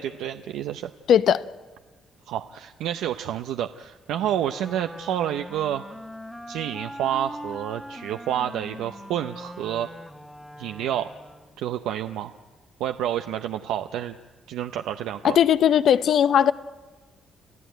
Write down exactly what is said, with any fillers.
对不对？这意思是？对的。好，应该是有橙子的。然后我现在泡了一个金银花和菊花的一个混合饮料，这个会管用吗？我也不知道为什么要这么泡，但是就能找着这两个。啊，对对对对对，金银花跟